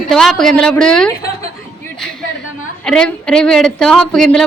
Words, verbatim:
అప్పగిందలప్పుడు రేపు రేపు ఎడతావా అప్పగిందల